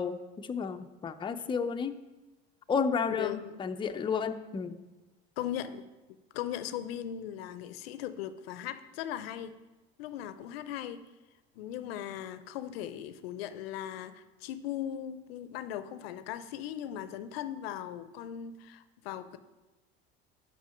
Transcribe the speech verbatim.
nói chung là quá là siêu luôn ý, all rounder Được, toàn diện luôn. Ừ. công nhận công nhận Soobin là nghệ sĩ thực lực và hát rất là hay, lúc nào cũng hát hay. Nhưng mà không thể phủ nhận là Chibu ban đầu không phải là ca sĩ nhưng mà dấn thân vào con vào